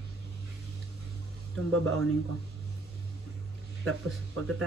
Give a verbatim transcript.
Itong babaunin ko. Tapos pagkatapos